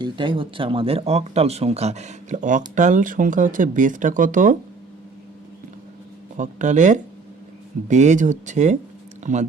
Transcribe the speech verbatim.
এইটাই হচ্ছে আমাদের অক্টাল সংখ্যা। অক্টাল সংখ্যা হচ্ছে বেজটা কত, অক্টালের বেজ হচ্ছে আমাদের